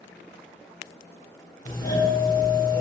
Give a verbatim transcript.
(no speech)